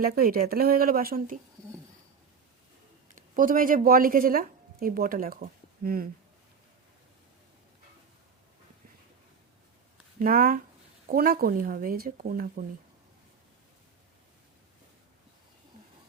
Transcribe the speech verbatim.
লেখো এটা, তাহলে হয়ে গেল বাসন্তী। প্রথমে যে ব লিখেছিল এই বটা লেখো, হুম না কোনাকুনি হবে, এই যে কোনাকুনি।